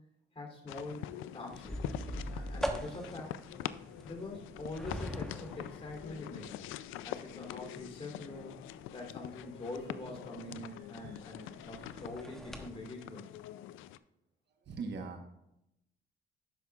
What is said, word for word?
had small dark secrets, and because of that, there was always a sense of excitement in me, as if somehow we just knew that something joyful was coming in, and, and the story became very good. Yeah,